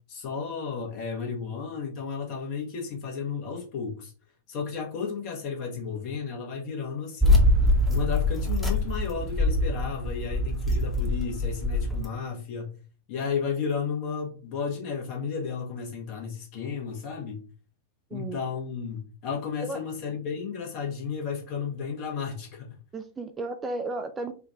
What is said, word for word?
só é, marihuana, então ela tava meio que assim, fazendo aos poucos. Só que de acordo com o que a série vai desenvolvendo, ela vai virando assim, uma traficante muito maior do que ela esperava, e aí tem que fugir da polícia, aí se mete com máfia, e aí vai virando uma bola de neve. A família dela começa a entrar nesse esquema, sabe? Sim. Então, ela começa Eu, uma série bem engraçadinha e vai ficando bem dramática. assim, eu até, eu até